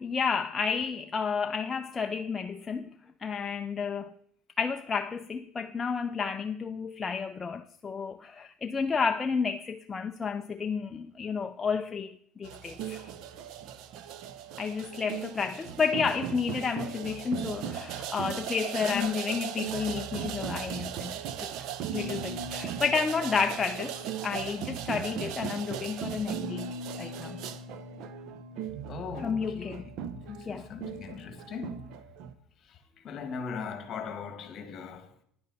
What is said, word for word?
Yeah, I uh, I have studied medicine and uh, I was practicing, but now I'm planning to fly abroad. So it's going to happen in next six months. So I'm sitting, you know, all free these days. I just left the practice, but yeah, if needed, I'm a physician. So uh, the place where I'm living, if people need me, so I assist a little bit. But I'm not that practiced. I just studied it, and I'm looking for an M D right now Oh, from okay. U K. This is Yeah. something interesting. Well, I never uh, thought about like uh,